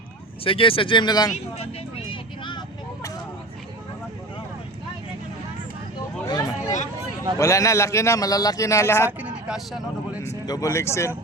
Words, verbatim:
Sige, sa gym na lang. Wala na, laki na, malalaki na lahat. Double X L.